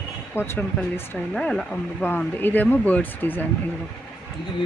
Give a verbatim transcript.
Pochampally style అలా బాగుంది. ఇదేమో బర్డ్స్ డిజైన్.